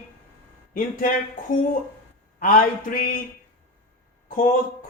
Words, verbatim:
Intel Core i three Core